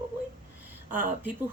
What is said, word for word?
Uh, people